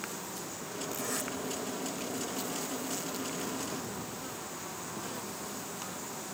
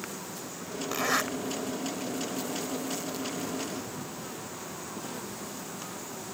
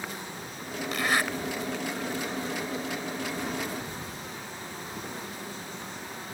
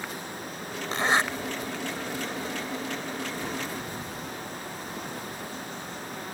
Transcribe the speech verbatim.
(no speech)